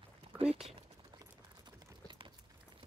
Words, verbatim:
quick.